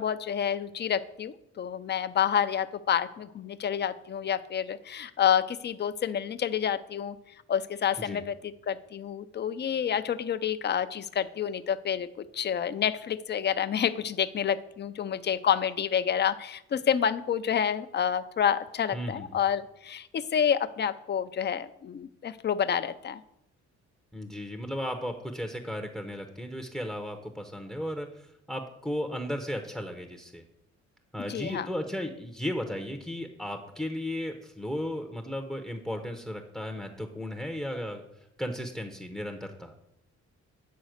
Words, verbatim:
बहुत जो है रुचि रखती हूँ, तो मैं बाहर या तो पार्क में घूमने चली जाती हूँ या फिर अ, किसी दोस्त से मिलने चली जाती हूँ और उसके साथ समय जी। व्यतीत करती हूँ। तो ये या छोटी-छोटी का चीज़ करती हूँ, नहीं तो फिर कुछ नेटफ्लिक्स वगैरह में कुछ देखने लगती हूँ, जो मुझे कॉमेडी वगैरह, तो उससे मन को जो है अ, थोड़ा अच्छा हुँ, लगता है हुँ। और इससे अपने आप को जो है उम, फ्लो बना रहता है। जी, जी। मतलब आप अब कुछ ऐसे कार्य करने लगती हैं जो इसके अलावा आपको पसंद है और आपको अंदर से अच्छा लगे जिससे। अ, जी, जी, तो हाँ। अच्छा ये बताइए कि आपके लिए फ़्लो मतलब इम्पोर्टेंस रखता है, महत्वपूर्ण है या कंसिस्टेंसी निरंतरता?